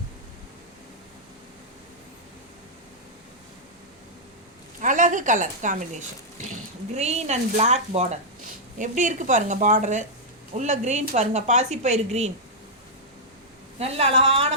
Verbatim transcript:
அழகு colour combination, green and black border. எப்படி இருக்குது பாருங்கள் பார்டரு. உள்ள க்ரீன் பாருங்கள், பாசிப்பயிறு க்ரீன், நல்ல அழகான